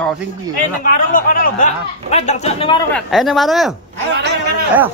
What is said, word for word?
Sing piye? Eh ning warung lo kono lho, Mbak. Wes ndang ning warung, Rat. Ayo ning warung ayo. Ayo. Ayo.